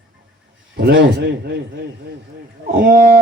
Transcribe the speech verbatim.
ભલે